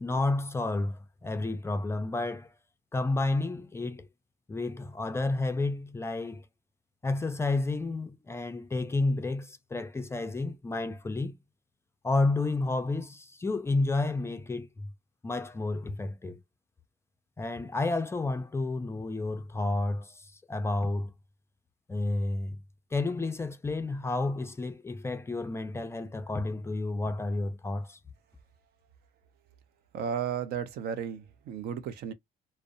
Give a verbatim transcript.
not solve every problem, but combining it with other habit like exercising and taking breaks, practicing mindfully, or doing hobbies you enjoy make it much more effective. And I also want to know your thoughts about uh, can you please explain how sleep affect your mental health according to you? What are your thoughts? Uh, that's a very good question